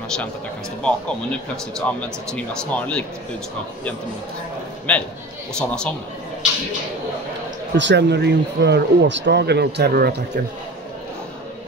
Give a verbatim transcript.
har känt att jag kan stå bakom. Och nu plötsligt så används ett så himla snarlikt budskap gentemot mig och sådana som mig. Hur känner du inför årsdagen av terrorattacken?